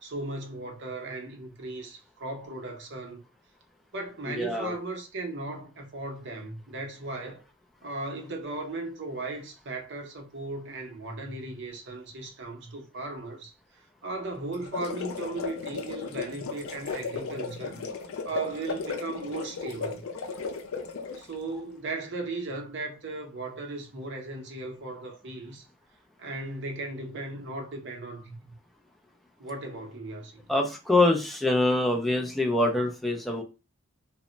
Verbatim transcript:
so much water and increase crop production, but many Yeah, farmers cannot afford them. That's why, uh, if the government provides better support and modern irrigation systems to farmers, uh, the whole farming community will benefit and agriculture uh, will become more stable. So that's the reason that uh, water is more essential for the fields, and they can depend not depend on rain. What about you, Yasin? of course, you know, obviously water plays a